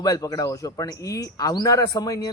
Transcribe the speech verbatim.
mobile પકડાવો છો, પણ એ આવનારા સમયની